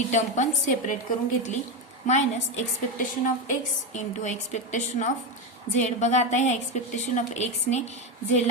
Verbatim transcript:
Term पण separate करून घेतली. Minus expectation of x into expectation of Z. बघा आता ह्या एक्सपेक्टेशन ऑफ एक्स ने झेड